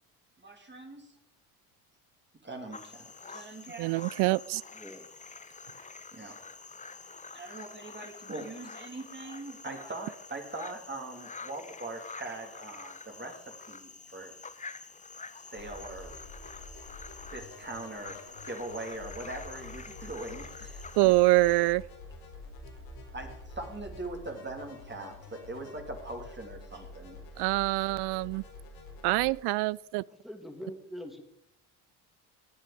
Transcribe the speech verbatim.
Mushrooms. Venom caps. Venom caps. Venom caps. Yeah. I don't know if anybody can well, use anything. I thought I thought um, Walmart had uh, the recipe for sale or discount or giveaway or whatever he was doing. For I something to do with the venom caps. It was like a potion or something. Um, I have the.